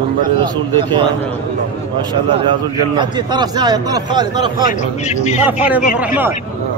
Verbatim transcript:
Number रसूल देखे माशाल्लाह रियाजुल जन्नह। तरफ जाए तरफ खाली तरफ खाली तरफ खाली अबू रहमान।